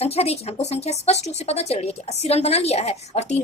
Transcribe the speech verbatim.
संख्या देखिए, हमको संख्या स्पष्ट रूप से पता चल रही है कि अस्सी रन बना लिया है और तीन